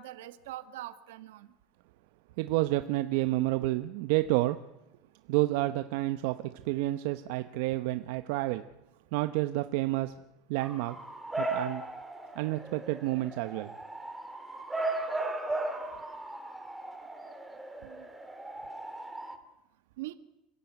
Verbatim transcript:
the rest of the afternoon. It was definitely a memorable day tour. Those are the kinds of experiences I crave when I travel. Not just the famous landmark, but un- unexpected moments as well. Me